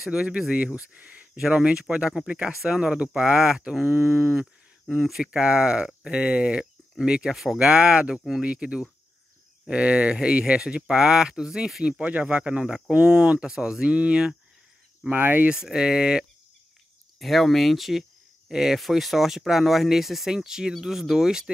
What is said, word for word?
dois bezerros. Geralmente pode dar complicação na hora do parto, um, um ficar é, meio que afogado com líquido é, e resto de partos, enfim, pode a vaca não dar conta sozinha, mas é, realmente é, foi sorte para nós nesse sentido dos dois